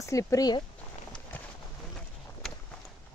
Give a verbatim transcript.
Slippery है।